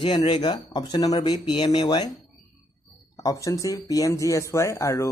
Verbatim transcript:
ji NREGA, option number B P M A Y, option C P M G S Y और